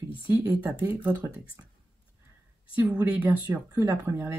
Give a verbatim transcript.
puis ici, et tapez votre texte. Si vous voulez bien sûr que la première lettre